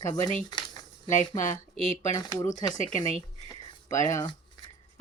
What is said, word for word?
ખબર નહીં લાઈફમાં એ પણ પૂરું થશે કે નહીં, પણ